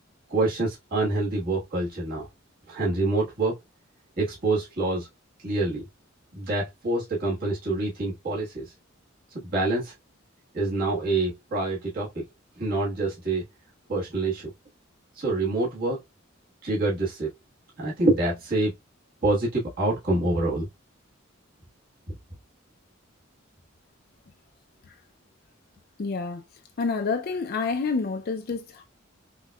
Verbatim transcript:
questions unhealthy work culture now, and remote work exposed flaws clearly that forced the companies to rethink policies. So, balance is now a priority topic, not just a personal issue. So, remote work triggered this shift, and I think that's a positive outcome overall. Yeah. Another thing I have noticed is